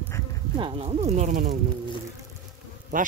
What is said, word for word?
Não, não, não, Norma não. não...